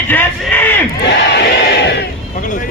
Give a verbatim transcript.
Jai Bhim.